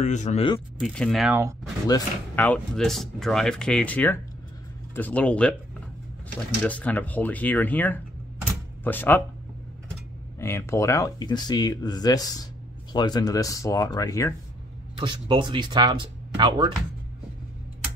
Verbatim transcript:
screws removed, we can now lift out this drive cage here, this little lip. So I can just kind of hold it here and here, push up, and pull it out. You can see this plugs into this slot right here. Push both of these tabs outward,